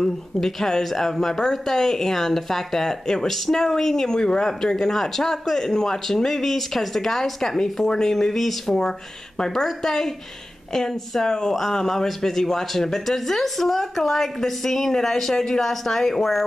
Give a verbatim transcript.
because of my birthday and the fact that it was snowing and we were up drinking hot chocolate and watching movies because the guys got me four new movies for my birthday. And so um, I was busy watching it. But does this look like the scene that I showed you last night where